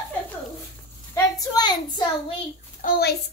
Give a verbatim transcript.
They're twins, so we always